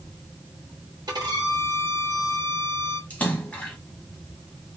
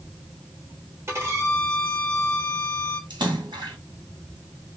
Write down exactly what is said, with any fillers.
(no speech)